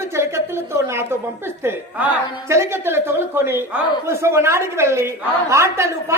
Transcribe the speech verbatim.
చెలికెత్తలతో నాతో పంపిస్తే చెలికెత్తలు తగులుకొని పుష్పవనానికి వెళ్ళి పాటలు